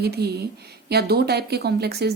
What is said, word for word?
थी या दो टाइप के कॉम्प्लेक्सेस